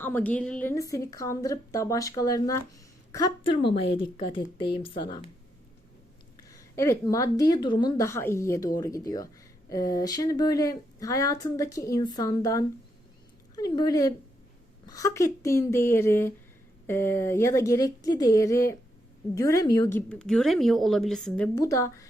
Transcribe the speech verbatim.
Ama gelirlerini seni kandırıp da başkalarına kaptırmamaya dikkat et diyeyim sana. Evet, maddi durumun daha iyiye doğru gidiyor. Ee, şimdi böyle hayatındaki insandan hani böyle hak ettiğin değeri e, ya da gerekli değeri göremiyor gibi göremiyor olabilirsin ve bu da